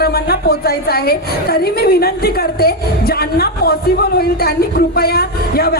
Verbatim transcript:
कार्यक्रमांना पोहोचायचं आहे. तरी मी विनंती करते ज्यांना पॉसिबल होईल त्यांनी कृपया या